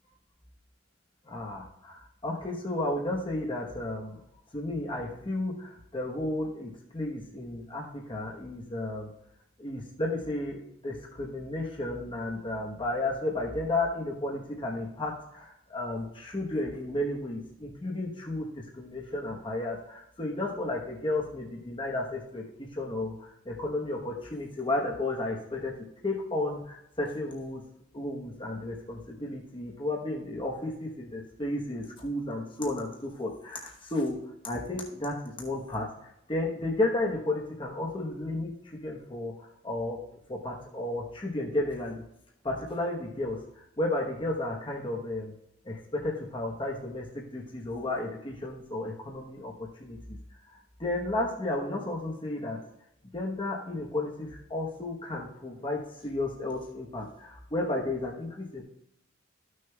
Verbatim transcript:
Ah, okay. So I will just say that um, to me, I feel the role it plays in Africa is uh, is let me say discrimination and um, bias, whereby gender inequality can impact um, children in many ways, including through discrimination and bias. So it's just more like the girls may be denied access to education or economy opportunity, while the boys are expected to take on certain roles, roles and responsibility, probably in the offices, in the space, in schools, and so on and so forth. So I think that is one part. Then the gender inequality can also limit children for or for part or children generally, particularly the girls, whereby the girls are kind of um, expected to prioritize domestic duties over education or economy opportunities. Then lastly, I will just also say that gender inequalities also can provide serious health impact, whereby there is an increase in